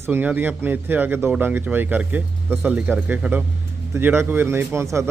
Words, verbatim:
ਸੂਈਆਂ ਦੀਆਂ ਆਪਣੇ ਇੱਥੇ ਆ ਕੇ ਦੋ ਡੰਗ ਚਵਾਈ ਕਰਕੇ ਤਸੱਲੀ ਕਰਕੇ ਖੜੋ। ਤੇ ਜਿਹੜਾ ਕੋਈ ਵੀਰ ਨਹੀਂ ਪਹੁੰਚ ਸਕਦਾ